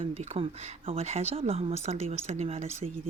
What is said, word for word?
بكم. أول حاجة اللهم صل وسلم على سيدنا